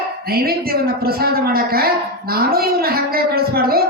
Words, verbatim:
ನೈವೇದ್ಯವನ್ನ ಪ್ರಸಾದ ಮಾಡಕ ನಾನು ಇವ್ರನ್ನ ಹಂಗ ಕಳಿಸ್ಬಾರ್ದು,